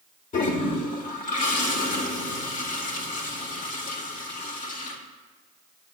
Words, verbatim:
(no speech)